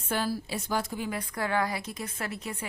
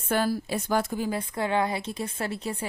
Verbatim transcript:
सन इस बात को भी मिस कर रहा है कि किस तरीके से